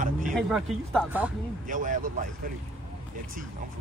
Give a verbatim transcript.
Hey, bro, can you stop talking? Your ass look like Sonny. Yeah, T. I'm